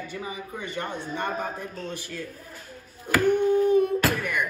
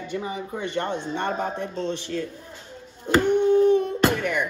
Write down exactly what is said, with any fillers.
Gemini Aquarius, y'all is not about that bullshit. Ooh, look at there.